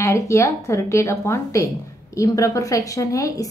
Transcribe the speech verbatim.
add किया thirty eight upon ten, improper fraction है,